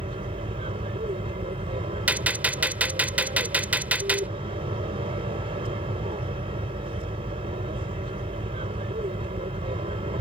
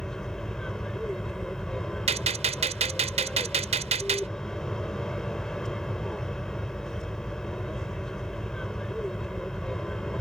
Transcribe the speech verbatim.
(no speech)